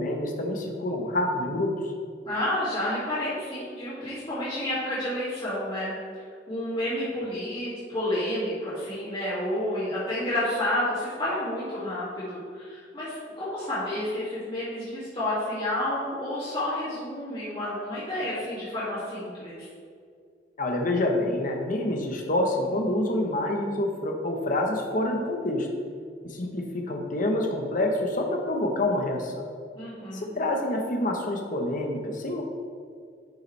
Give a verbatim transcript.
Eles também circulam rápido em grupos? Ah, já reparei sim, viu? Principalmente em época de eleição, né? Um meme politi polêmico, assim, né, ou en até engraçado, se espalha muito rápido. Mas como saber se esses memes distorcem algo ou só resumem uma uma ideia, assim, de forma simples? Olha, veja bem, né? Memes distorcem quando usam imagens ou, fra- ou frases fora do contexto e simplificam temas complexos só para provocar uma reação. Se Uhum. trazem afirmações polêmicas sem